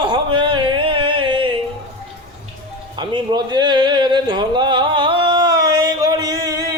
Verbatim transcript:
হবে আমি ব্রজের ঝোলা